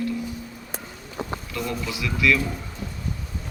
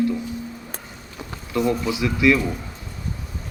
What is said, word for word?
Тому позитиву